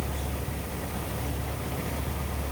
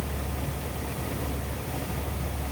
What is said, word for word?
(no speech)